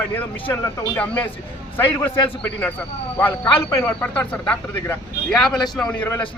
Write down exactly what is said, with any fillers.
ఆయన ఏదో మిషన్లంతా ఉండి అమ్మేసి సైడ్ కూడా సేల్స్ పెట్టినాడు సార్. వాళ్ళ కాలు పైన వాడు పడతాడు సార్ డాక్టర్ దగ్గర. యాభై లక్షలు అవును ఇరవై లక్షలు